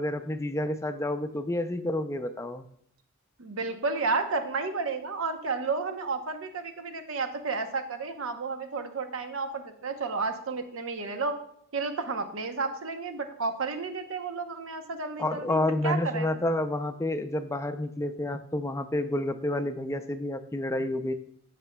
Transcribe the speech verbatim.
अगर अपने जीजा के साथ जाओगे तो भी ऐसे ही करोगे, बताओ। बिल्कुल यार, करना ही पड़ेगा और क्या। लोग हमें ऑफर भी कभी कभी देते हैं, या तो फिर ऐसा करें, हाँ वो हमें थोड़े थोड़े टाइम में ऑफर देते हैं, चलो आज तुम इतने में ये ले लो, ये लो, तो हम अपने हिसाब से लेंगे, बट ऑफर ही नहीं देते वो लोग हमें ऐसा जल्दी और जल्दी, और फिर क्या मैंने करें सुना हम। था वहां पे जब बाहर निकले थे आप, तो वहां पे गोलगप्पे वाले भैया से भी आपकी लड़ाई हो गई।